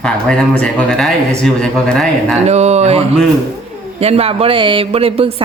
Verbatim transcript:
ฝากไว้ทำมาใส่ก่อนก็ได้ซื้อมาใส่ก่อนก็ได้นะโดยหมดมือยันบ่าบ่ได้บ่ได้ปรึกษา